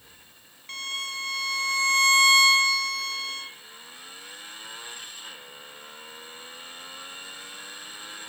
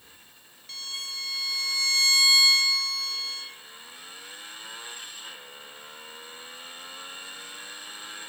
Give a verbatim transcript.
(no speech)